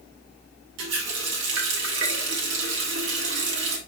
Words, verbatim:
(no speech)